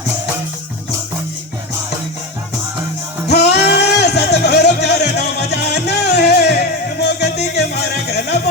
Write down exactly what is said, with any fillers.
हाँ सतगुरु चरणों में जाना है, मोगती के मारे गला